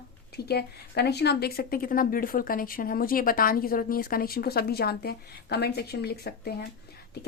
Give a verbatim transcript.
ठीक है। कनेक्शन आप देख सकते हैं कितना ब्यूटीफुल कनेक्शन है, मुझे ये बताने की जरूरत नहीं है, इस कनेक्शन को सभी जानते हैं, कमेंट सेक्शन में लिख सकते हैं, ठीक है।